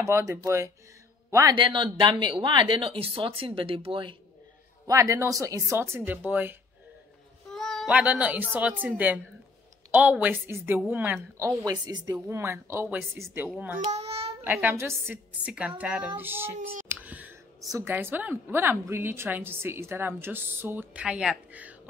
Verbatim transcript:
about the boy? Why are they not damaging? Why are they not insulting but the boy? Why are they not also insulting the boy? Why are they not insulting them? Always is the woman. Always is the woman. Always is the woman. Like, I'm just sick, sick and tired of this shit. So guys, what I'm what I'm really trying to say is that I'm just so tired